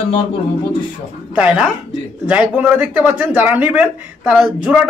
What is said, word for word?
নর করবো পঁচিশশো, তাই না? যাই হোক বন্ধুরা দেখতে পাচ্ছেন, যারা নিবেন তারা জোড়াটা